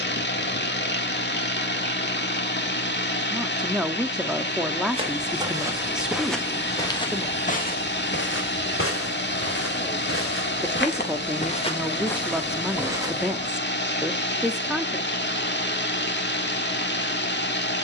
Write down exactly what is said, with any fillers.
Want to know which of our four lackeys is the most discreet. The principal thing is to know which loves money the best. His contract.